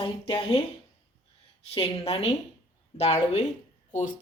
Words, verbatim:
साहित्य आहे शेंगदाणे, डाळवे, कोस